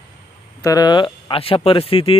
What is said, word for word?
तर अशा परिस्थितीत